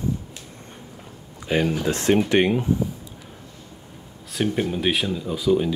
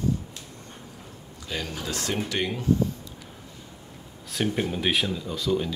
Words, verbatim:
And the same thing, same pigmentation also in